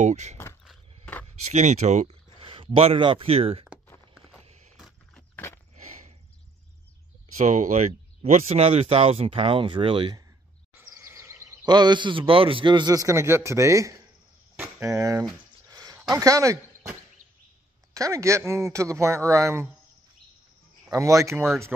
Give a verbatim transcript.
tote, skinny tote, butted up here. So like, what's another thousand pounds really? Well, this is about as good as it's gonna get today. And I'm kind of kind of getting to the point where I'm I'm liking where it's going.